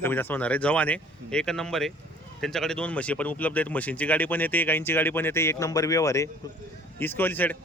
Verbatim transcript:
कमी जास्त होणार आहे. जवान आहे, एक नंबर आहे. त्यांच्याकडे दोन म्हशी पण उपलब्ध आहेत. म्हशींची गाडी पण येते, गाईंची गाडी पण येते. एक नंबर व्यवहार आहे. इसकी वाली साईड